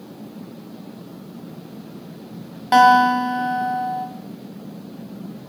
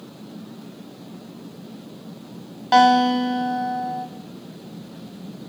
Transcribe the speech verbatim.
(no speech)